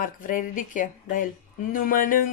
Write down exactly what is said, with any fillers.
Mark Fredrike dahil numanang